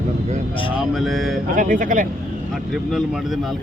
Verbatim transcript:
ಆಮೇಲೆ ಆ ಟ್ರಿಬ್ಯುನಲ್ ಮಾಡಿದ ನಾಲ್ಕು